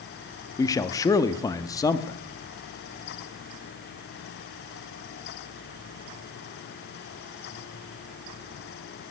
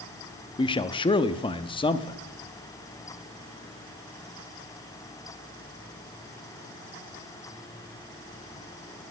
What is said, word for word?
We shall surely find something.